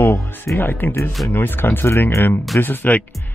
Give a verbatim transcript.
Oh, see, I think this is a noise cancelling, and this is like